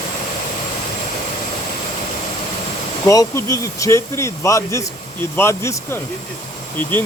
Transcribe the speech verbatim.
Колко дюзи? Четири и два диска. И два диска. Един диск. Един